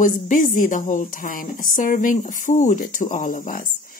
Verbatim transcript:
was busy the whole time serving food to all of us.